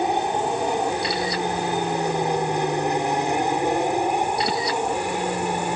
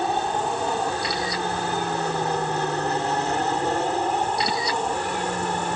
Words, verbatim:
(no speech)